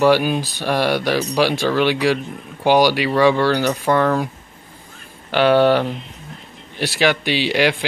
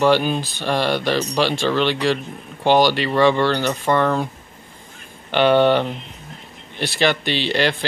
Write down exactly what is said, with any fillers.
buttons. Uh, the buttons are really good quality rubber and they're firm. Um, it's got the F